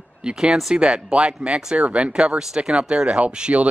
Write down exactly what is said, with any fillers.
You can see that black MaxxAir vent cover sticking up there to help shield it.